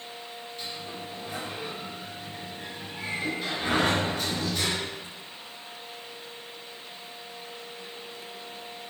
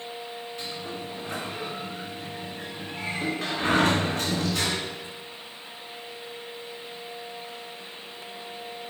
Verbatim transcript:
(no speech)